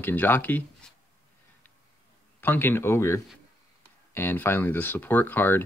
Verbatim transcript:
Pumpkin Jockey, Pumpkin Ogre, and finally the support card